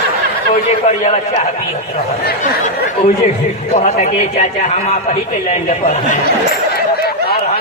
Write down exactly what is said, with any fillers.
ओजे करिया चाह पियत रह ओजे कहता के चाचा हम आप ही के लैंड पर हैं।